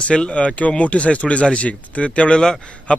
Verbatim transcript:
असेल किंवा मोठी साईज थोडी झाली त्यावेळेला हा